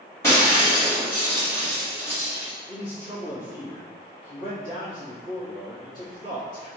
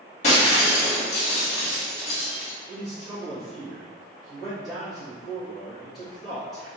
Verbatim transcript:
In his trouble and fear, he went down into the courtyard and took thought.